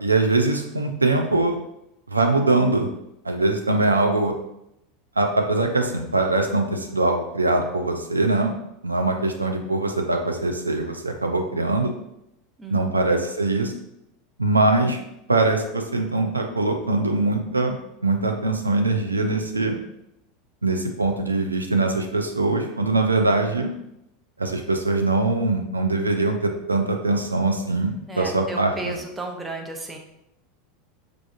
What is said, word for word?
E às vezes com o tempo vai mudando. Às vezes também é algo a apesar que, assim, parece não ter sido algo criado por você, né, não é uma questão de por você estar com esse receio, você acabou criando, não Uhum. parece ser isso, mas parece que você então está colocando muita muita atenção e energia nesse nesse ponto de vista e nessas pessoas, quando na verdade essas pessoas não não deveriam ter tanta atenção assim da É, sua ter um parte. peso tão grande assim.